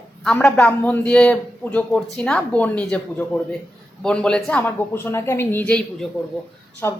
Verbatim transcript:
আমরা ব্রাহ্মণ দিয়ে পুজো করছি না, বোন নিজে পুজো করবে। বোন বলেছে আমার গোপুসোনাকে আমি নিজেই পুজো করব, সব